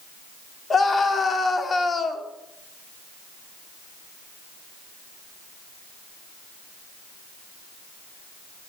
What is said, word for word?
Ah!